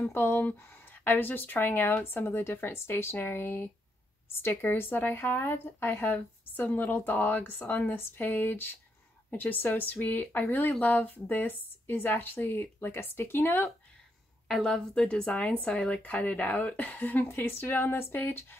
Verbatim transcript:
simple. I was just trying out some of the different stationery stickers that I had. I have some little dogs on this page, which is so sweet. I really love this is actually like a sticky note. I love the design, so I like cut it out and pasted it on this page.